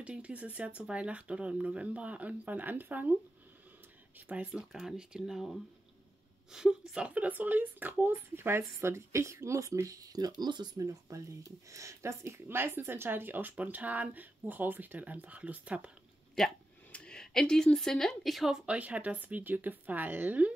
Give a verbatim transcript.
unbedingt dieses Jahr zu Weihnachten oder im November irgendwann anfangen. Ich weiß noch gar nicht genau. Ist auch wieder so riesengroß. Ich weiß es noch nicht. Ich muss, mich, muss es mir noch überlegen. Dass ich, meistens entscheide ich auch spontan, worauf ich dann einfach Lust habe. Ja. In diesem Sinne, ich hoffe, euch hat das Video gefallen.